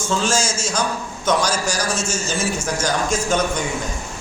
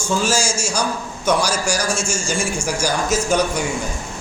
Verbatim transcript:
सुन लें यदि हम, तो हमारे पैरों के नीचे से ज़मीन खिसक जाए, हम किस गलतफहमी में हैं।